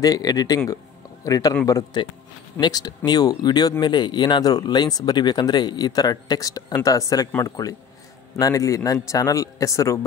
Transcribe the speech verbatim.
ಇದೇ editing return ಬರುತ್ತೆ. Next ನೀವು ವಿಡಿಯೋದ ಮೇಲೆ ಏನಾದರೂ ಲೈನ್ಸ್ ಬರಿಬೇಕಂದ್ರೆ ಈ ಥರ ಟೆಕ್ಸ್ಟ್ ಅಂತ ಸೆಲೆಕ್ಟ್ ಮಾಡ್ಕೊಳ್ಳಿ. ನಾನಿಲ್ಲಿ ನನ್ನ ಚಾನಲ್ ಹೆಸರು